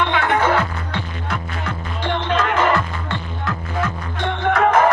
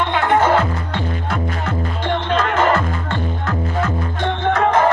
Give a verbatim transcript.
(no speech)